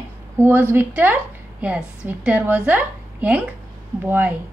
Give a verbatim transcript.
Who was Victor? Yes, Victor was a young boy.